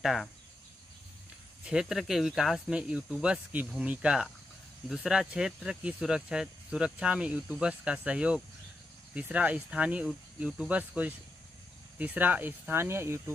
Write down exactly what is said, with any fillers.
पट्टा। क्षेत्र के विकास में यूट्यूबर्स की भूमिका। दूसरा, क्षेत्र की सुरक्षा सुरक्षा में यूट्यूबर्स का सहयोग। तीसरा, स्थानीय यूट्यूबर्स को तीसरा स्थानीय यूट्यूब